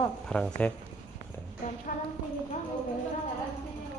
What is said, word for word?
파랑색. 난 파란색이다.